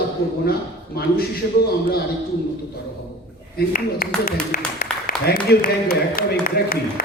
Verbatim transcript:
করবো না, মানুষ হিসেবেও আমরা আরেকটু উন্নততর হব। Thank you, thank you thank you একদম এক্স্যাক্টলি।